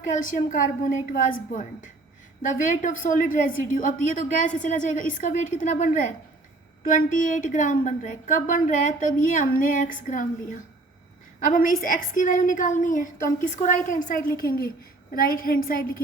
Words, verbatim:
calcium carbonate was burnt. The weight of solid residue, अब ये तो गैस से चला जाएगा, इसका वेट कितना बन रहा है, अट्ठाईस ग्राम बन रहा है. कब बन रहा है, तब ये हमने x ग्राम लिया. अब हमें इस x की वैल्यू निकालनी है, तो हम किसको राइट हैंड साइड लिखेंगे, राइट हैंड साइड लिखेंगे